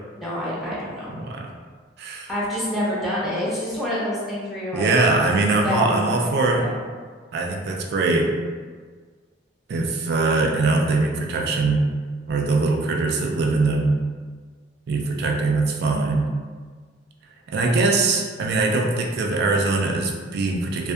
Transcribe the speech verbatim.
No, I I don't know. Wow. I've just never done it. It's just one of those things where you're like, Yeah, I mean, "You I'm all gotta I'm all try," for it. but I think that's great. If, uh, you know, they need protection or the little critters that live in them need protecting, that's fine. And I guess, I mean, I don't think of Arizona as being particularly